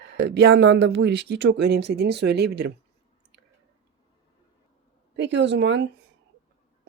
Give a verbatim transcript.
Bir yandan da bu ilişkiyi çok önemsediğini söyleyebilirim. Peki o zaman